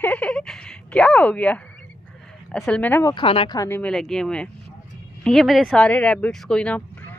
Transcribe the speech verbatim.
क्या हो गया? असल में ना वो खाना खाने में लगे हुए हैं। ये मेरे सारे रैबिट्स कोई ना